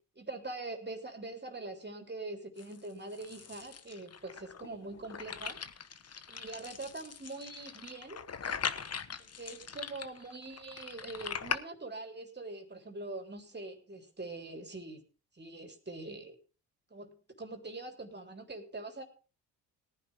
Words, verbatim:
Y trata de, de esa, de esa relación que se tiene entre madre e hija, que pues es como muy compleja. Y la retratan muy bien, porque es como muy, eh, muy natural esto de, por ejemplo, no sé, este, si, si este, cómo, cómo te llevas con tu mamá, ¿no? Que te vas a